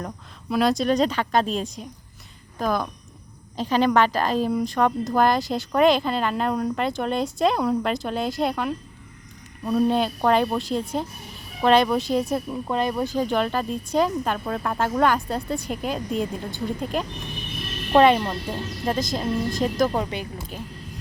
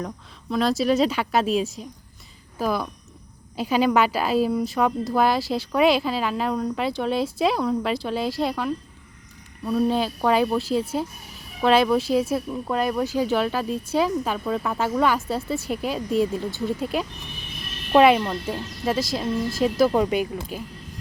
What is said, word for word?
মনে হচ্ছিলো যে ধাক্কা দিয়েছে। তো এখানে বাটা সব ধোয়া শেষ করে এখানে রান্নার উনুন পাড়ে চলে এসছে। উনুন পাড়ে চলে এসে এখন উনুনে কড়াই বসিয়েছে কড়াই বসিয়েছে কড়াই বসিয়ে জলটা দিচ্ছে। তারপরে পাতাগুলো আস্তে আস্তে ছেঁকে দিয়ে দিল ঝুড়ি থেকে কড়াইয়ের মধ্যে, যাতে সেদ্ধ করবে এগুলোকে।